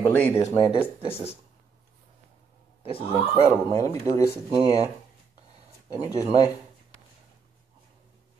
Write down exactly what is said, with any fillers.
Believe this, man. This this is this is incredible, man. Let me do this again. Let me just make